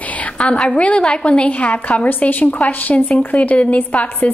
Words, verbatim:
Um, I really like when they have conversation questions included in these boxes.